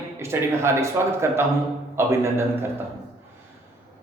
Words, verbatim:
Study में हार्दिक स्वागत करता हूं, अभिनंदन करता हूं।